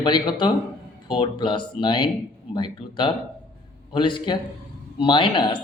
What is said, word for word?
পারি কত four plus nine by two তার হোল স্কোয়ার মাইনাস